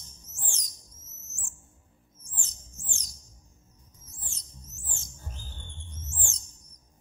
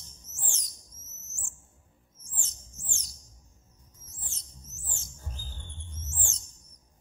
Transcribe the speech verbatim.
(no speech)